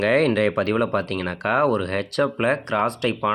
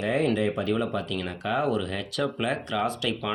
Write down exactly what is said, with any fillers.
இன்றைய பதிவில் பார்த்தீங்கன்னாக்கா ஒரு ஹெச்எஃப்ல கிராஸ் டைப்பான